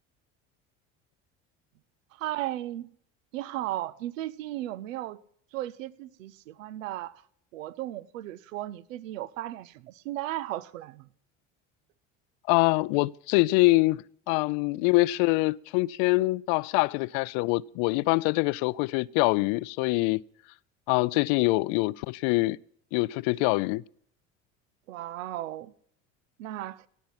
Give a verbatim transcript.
嗨，你好，你最近有没有做一些自己喜欢的活动，或者说你最近有发展什么新的爱好出来吗？啊，我最近嗯，因为是春天到夏季的开始，我我一般在这个时候会去钓鱼，所以啊，最近有有出去有出去钓鱼。哇哦，那